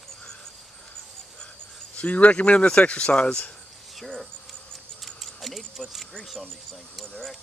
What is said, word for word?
So you recommend this exercise? Sure. I need to put some grease on these things where they're actually